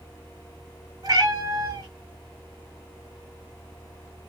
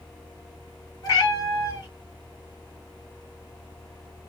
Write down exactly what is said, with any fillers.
(no speech)